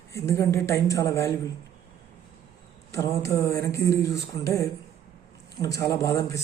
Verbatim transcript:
ఎందుకంటే టైం చాలా వాల్యుబుల్. తర్వాత వెనక్కి తిరిగి చూసుకుంటే నాకు చాలా బాధ అనిపిస్తుంది.